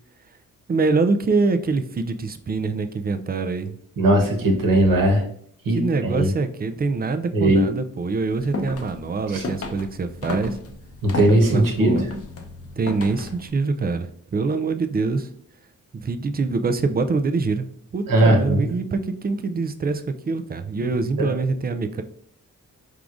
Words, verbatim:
É melhor do que aquele fidget spinner, né, que inventaram aí. Nossa, que trem lá. Que Que negócio é trem. aquele? Tem nada com E nada, pô. Ioiô você tem a manobra, tem as coisas que você faz. não tem nem Mas, pô, sentido. tem nem sentido, cara. Pelo amor de Deus. Fidget, igual você bota no dedo e gira. Puta Ah, merda, e pra que, quem que desestressa com aquilo, cara? Ioiôzinho, pelo menos, você tem a mecânica.